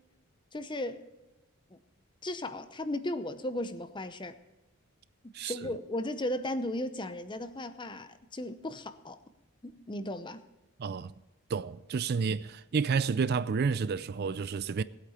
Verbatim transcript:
就是至少他没对我做过什么坏事儿，所以是。我我就觉得单独又讲人家的坏话就不好，你懂吧？哦，懂，就是你一开始对他不认识的时候，就是随便。